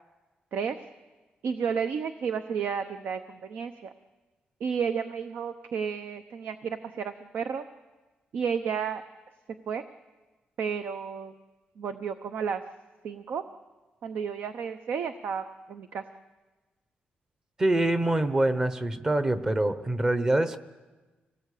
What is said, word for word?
tres y yo le dije que iba a salir a la tienda de conveniencia y ella me dijo que tenía que ir a pasear a su perro y ella se fue, pero volvió como a las cinco. Cuando yo ya regresé, ya estaba en mi casa. Sí, muy buena su historia, pero en realidad es